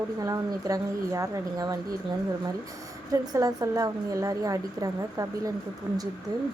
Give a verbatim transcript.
ரவுடிங்கெல்லாம் வந்து நிற்கிறாங்க, யார் அடிங்க வண்டி இருங்கங்கிற மாதிரி ஃப்ரெண்ட்ஸ் எல்லாம் சொல்ல அவங்க எல்லாரையும் அடிக்கிறாங்க. கபிலனுக்கு புரிஞ்சுது.